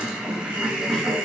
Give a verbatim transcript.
(no speech)